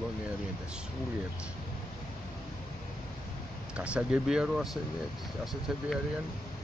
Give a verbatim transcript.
კოლონიებიდან სრულიად გასაგებია რომ ასე ასეთები არიან